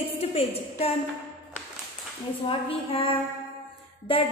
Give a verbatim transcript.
Next page, turn. Yes, what we have? The